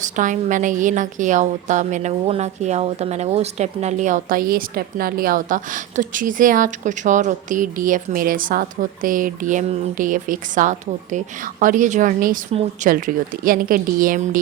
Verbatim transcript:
उस टाइम मैंने ये ना किया होता, मैंने वो ना किया होता, मैंने वो स्टेप ना लिया होता, ये स्टेप ना लिया होता, तो चीज़ें आज कुछ और होती। डीएफ मेरे साथ होते, डीएम डीएफ एक साथ होते और ये जर्नी स्मूथ चल रही होती। यानी कि डीएम